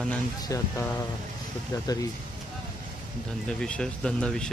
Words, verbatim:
वाहनांचे आता सध्या तरी धंदा विशेष धंदा विशेष